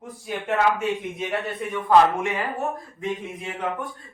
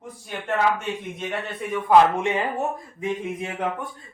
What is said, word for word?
कुछ चैप्टर आप देख लीजिएगा, जैसे जो फार्मूले हैं वो देख लीजिएगा कुछ,